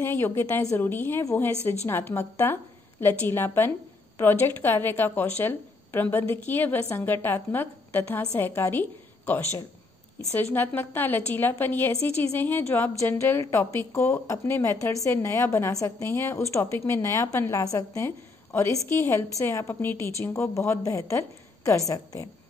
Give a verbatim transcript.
हैं योग्यताएं जरूरी हैं वो हैं सृजनात्मकता, लचीलापन, प्रोजेक्ट कार्य का कौशल, प्रबंधकीय व संगठनात्मक तथा सहकारी कौशल। सृजनात्मकता, लचीलापन ये ऐसी चीज़ें हैं जो आप जनरल टॉपिक को अपने मेथड से नया बना सकते हैं, उस टॉपिक में नयापन ला सकते हैं और इसकी हेल्प से आप अपनी टीचिंग को बहुत बेहतर कर सकते हैं।